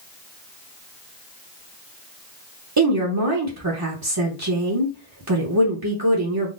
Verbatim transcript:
"In your mind, perhaps," said Jane, "but it wouldn't be good in your